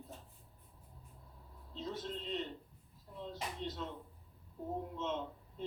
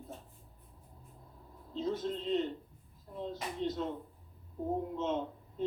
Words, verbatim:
이것을 위해 생활 속에서 보험과